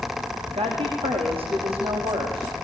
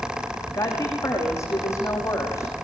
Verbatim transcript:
God give you courage to use no words.